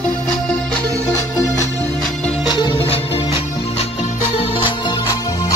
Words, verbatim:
(no speech)